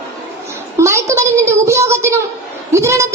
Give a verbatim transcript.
മയക്കുമരുന്നിന്റെ ഉപയോഗത്തിനും വിതരണത്തിനും